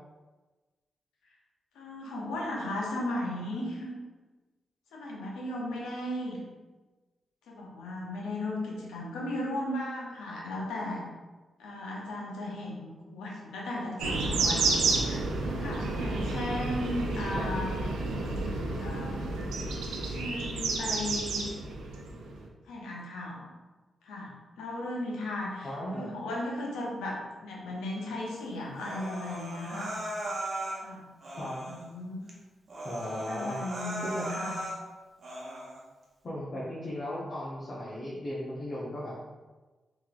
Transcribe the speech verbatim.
เอ่อของอ้วนเหรอคะสมัยสมัยมัธยมไม่ได้จะบอกว่าไม่ได้ร่วมกิจกรรมก็มีร่วมบ้างค่ะแล้วแต่เอ่ออาจารย์จะเห็นควรแล้วแต่อาจารย์จะเห็นควรค่ะอย่างเช่นอ่าเอ่อไปแข่งอ่านข่าวค่ะเล่าเรื่องนิทานอ๋อคือของอ้วนก็คือจะแบบเนี่ยเหมือนเน้นใช้เสียงอะไรประมาณเนี้ยค่ะครับอืมประมาณนี้คือค่ะเออแต่จริงๆแล้วตอนสมัยเรียนมัธยมก็แบบ